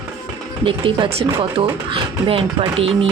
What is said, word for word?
দেখতেই পাচ্ছেন কত ব্যান্ড পার্টি নিয়ে